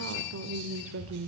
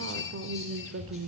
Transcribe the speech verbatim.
part of Indian trucking.